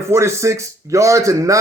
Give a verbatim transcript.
forty-six yards and nine